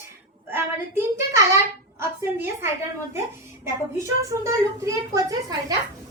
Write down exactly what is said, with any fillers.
মানে তিনটে colour option দিয়ে শাড়িটার মধ্যে দেখো ভীষণ সুন্দর লুক ক্রিয়েট করছে শাড়িটা।